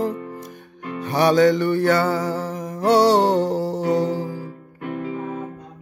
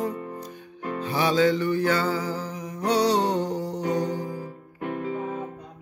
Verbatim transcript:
Hallelujah. Oh.